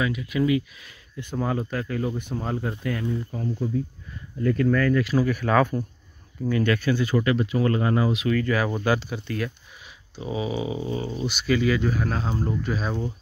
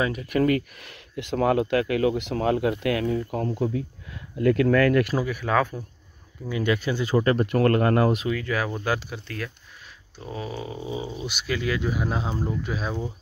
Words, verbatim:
injection भी इस्तेमाल होता है, कई लोग इस्तेमाल करते हैं एमी कॉम को भी, लेकिन मैं इंजेक्शनों के ख़िलाफ़ हूँ क्योंकि इंजेक्शन से छोटे बच्चों को लगाना, वो सुई जो है वो दर्द करती है, तो उसके लिए जो है ना हम लोग जो है वो